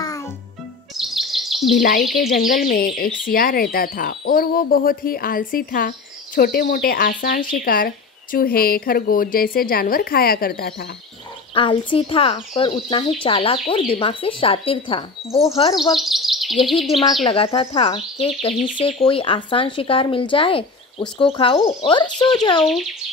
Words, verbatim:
भिलाई के जंगल में एक सियार रहता था और वो बहुत ही आलसी था। छोटे मोटे आसान शिकार चूहे खरगोश जैसे जानवर खाया करता था। आलसी था पर उतना ही चालाक और दिमाग से शातिर था। वो हर वक्त यही दिमाग लगाता था कि कहीं से कोई आसान शिकार मिल जाए, उसको खाऊं और सो जाऊं।